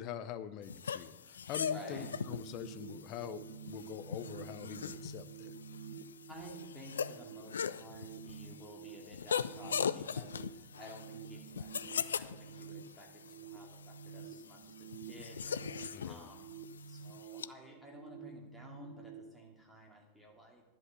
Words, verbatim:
how, how it made you feel. How do you right. think the conversation will, how will go over how he would accept that? I think for the most part he will be a bit downtrodden because I don't think he expected it. I don't think he would expect it to have affected us as much as it did. Um, so I, I don't want to bring him down, but at the same time I feel like